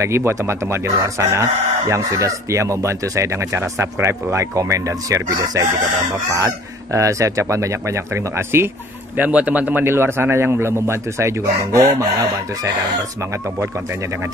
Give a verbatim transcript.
Lagi buat teman-teman di luar sana yang sudah setia membantu saya dengan cara subscribe, like, komen, dan share video saya jika bermanfaat. Uh, saya ucapkan banyak-banyak terima kasih. Dan buat teman-teman di luar sana yang belum membantu saya juga, monggo, mangga bantu saya dalam bersemangat membuat kontennya dengan